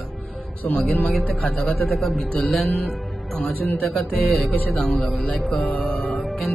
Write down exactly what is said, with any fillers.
सो मागीर मागीर ते खाता खाता ताका भितरल्यान हांगाच्यान ताका ते कशें जावंक लागलें लायक